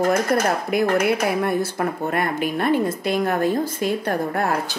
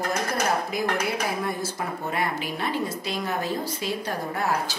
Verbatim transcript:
வறுக்கிறத அப்படியே ஒரே டைமாக யூஸ் பண்ண போகிறேன் அப்படின்னா நீங்கள் தேங்காவையும் சேர்த்து அதோட அரைச்சி